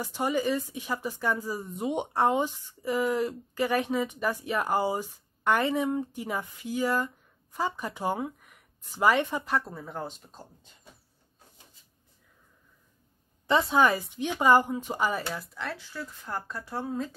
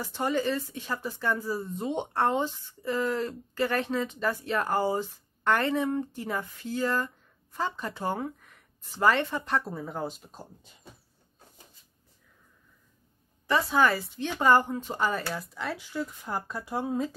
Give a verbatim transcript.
Das Tolle ist, ich habe das Ganze so ausgerechnet, äh, dass ihr aus einem DIN A vier Farbkarton zwei Verpackungen rausbekommt. Das heißt, wir brauchen zuallererst ein Stück Farbkarton mit